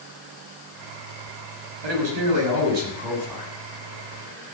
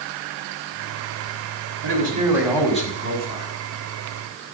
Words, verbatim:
but it was nearly always the profile.